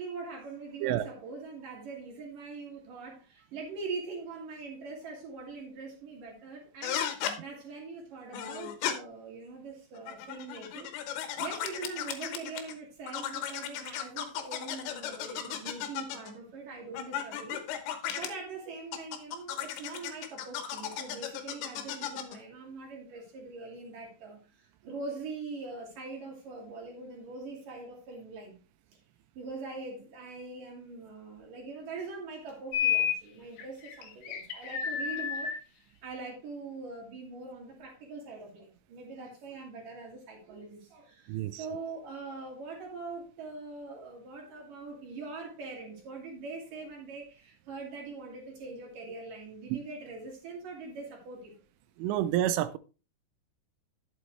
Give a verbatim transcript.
what happened with you, I Yeah. suppose, and that's the reason why you thought, let me rethink on my interest as to what will interest me better. And that's when you thought about, uh, you know, this uh, filmmaking. Yes, it is a noble career in itself because it has its own, uh, you know, beauty part of it. I don't disagree. But at the same time, you know, it's not my cup of tea. So basically, that's the reason why, you know, I'm not interested really in that uh, rosy uh, side of uh, Bollywood and rosy side of film life, because I I am uh, like, you know, that is not my cup of tea actually. My interest is something else. I like to read more. I like to uh, be more on the practical side of life. Maybe that's why I'm better as a psychologist. Yes. So, uh, what about uh, what about your parents? What did they say when they heard that you wanted to change your career line? Did you get resistance or did they support you? No, they are supporting.